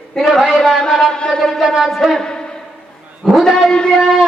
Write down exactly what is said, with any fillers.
প্রিয় ভাইরা আমার, আপনাদের জানা আছে হুদাইবিয়া